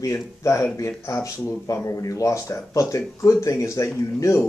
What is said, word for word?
Be an, that had to be an absolute bummer when you lost that. But the good thing is that you knew